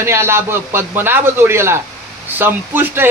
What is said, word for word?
लाभ पद्मनाभ जोडिला संपुष्ट